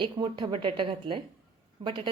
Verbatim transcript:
एक मोठा बटाटा घातलाय. बटाटा